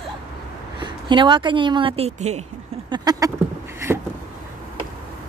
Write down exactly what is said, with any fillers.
Hinawakan niya yung mga titi.